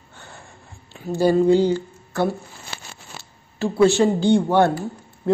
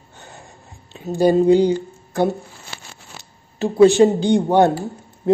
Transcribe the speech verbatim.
Then we'll come to question D one.